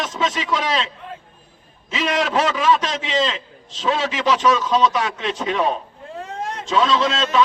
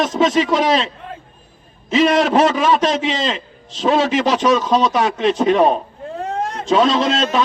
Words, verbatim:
বেশি করে দিনের ভোট রাতে দিয়ে ষোলোটি বছর ক্ষমতা আঁকড়ে ছিল জনগণের